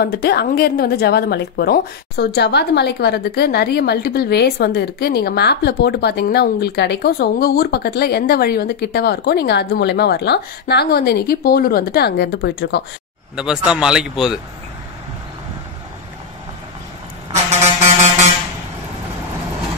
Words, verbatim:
வந்துட்டு அங்க இருந்து வந்து ஜவாது மலைக்கு போறோம். சோ ஜவாது மலைக்கு வர்றதுக்கு நிறைய மல்டிபிள் வேஸ் வந்து இருக்கு. நீங்க மேப்ல போட்டு பாத்தீங்கன்னா உங்களுக்கு கிடைக்கும். சோ உங்க ஊர் பக்கத்துல எந்த வழி வந்து கிட்டவா இருக்கோ நீங்க அது மூலமா வரலாம். நாங்க வந்து இன்னைக்கு போலூர் வந்துட்டு அங்க இருந்து போயிட்டு இருக்கோம். இந்த பஸ் தான் மலைக்கு போகுது.